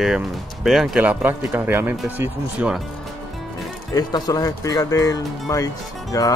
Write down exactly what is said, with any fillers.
eh, vean que la práctica realmente sí funciona. Estas son las espigas del maíz ya